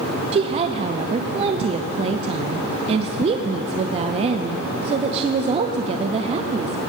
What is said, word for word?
She had, however, plenty of playtime, and sweetmeats without end, so that she was altogether the happiest